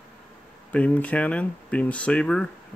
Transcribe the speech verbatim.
beam cannon, beam saber,